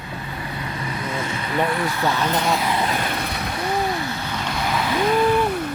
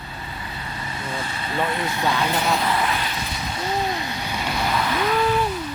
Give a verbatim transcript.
เลาะอีสานนะครับ